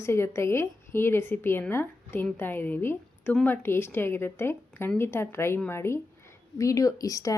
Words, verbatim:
ದೋಸೆ ಜೊತೆಗೆ ಈ ರೆಸಿಪಿಯನ್ನು ತಿಂತಾ ಇದ್ದೀವಿ. ತುಂಬ ಟೇಸ್ಟಿಯಾಗಿರುತ್ತೆ. ಖಂಡಿತ ಟ್ರೈ ಮಾಡಿ. ವಿಡಿಯೋ ಇಷ್ಟ